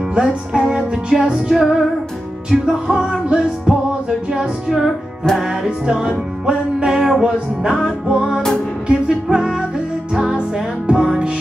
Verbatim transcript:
Let's add the gesture to the harmless pause or gesture that is done when there was not one. Gives it gravity.